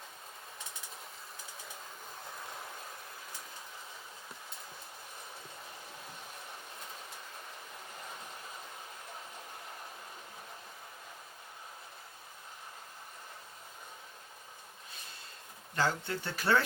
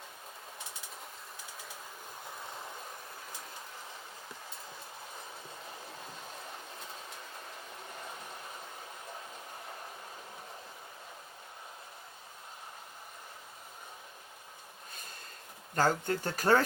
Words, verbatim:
Now the, the clear